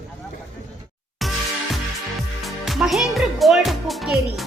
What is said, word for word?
Mahendra gold Hukkeri.